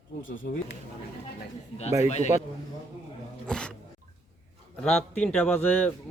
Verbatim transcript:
ভাই রাত তিনটা বাজে